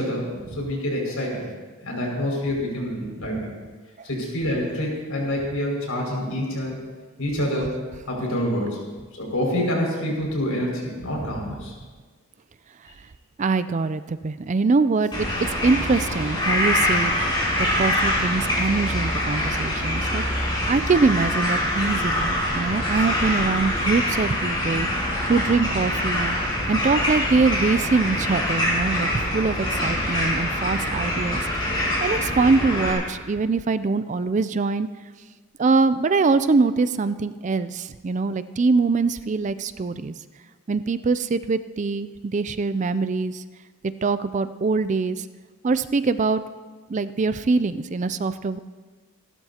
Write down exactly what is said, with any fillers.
So we get excited and the atmosphere become lighter. So it's feel electric and like we are charging each other, each other up without words. So coffee connects people through energy, not numbers. I got it, Tibin. And you know what? It, it's interesting how you say that coffee brings energy into conversations. Like, I can imagine that easily. You know, I have been around groups of people who drink coffee and talk like they are racing each other, you know, like full of excitement and fast ideas. And it's fun to watch, even if I don't always join. Uh, but I also noticed something else, you know, like tea moments feel like stories. When people sit with tea, they share memories, they talk about old days, or speak about like their feelings in a softer way.